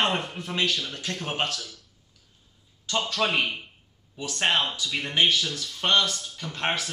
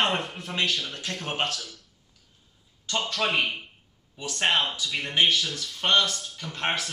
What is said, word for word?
of information at the click of a button. Top Trolley will set out to be the nation's first comparison